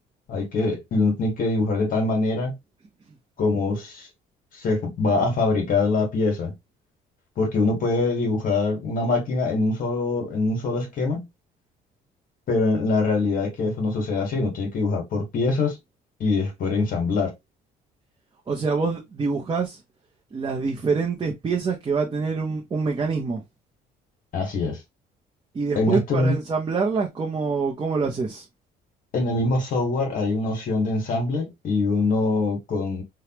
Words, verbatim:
Hay que, uno tiene que dibujar de tal manera como s- se va a fabricar la pieza, porque uno puede dibujar una máquina en un solo, en un solo esquema, pero en la realidad es que eso no sucede así, uno tiene que dibujar por piezas y después ensamblar. O sea, vos dibujás las diferentes piezas que va a tener un, un mecanismo. Así es. Y En después este, para ensamblarlas, ¿cómo, cómo lo haces? en el mismo software hay una opción de ensamble y uno con